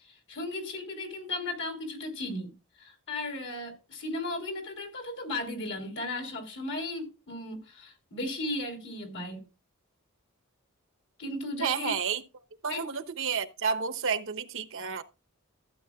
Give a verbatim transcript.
সঙ্গীত শিল্পীদের কিন্তু আমরা তাও কিছুটা চিনি। আর সিনেমা অভিনেতাদের কথা তো বাদই দিলাম, তারা সবসময় বেশি আর কি ইয়ে পায়। কিন্তু হ্যাঁ, যদি হ্যাঁ, এই কথাগুলো তুমি যা বলছো একদমই ঠিক।